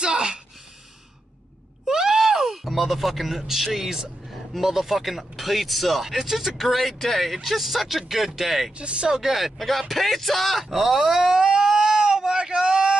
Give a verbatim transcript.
A motherfucking cheese motherfucking pizza. It's just a great day. It's just such a good day. Just so good. I got pizza! Oh my god!